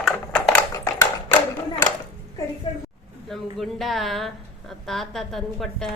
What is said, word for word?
ನಮ್ ಗುಂಡ ತಾತ ತಂದು ಕೊಟ್ಟ